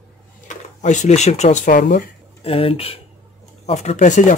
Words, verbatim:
isolation transformer, and after passage of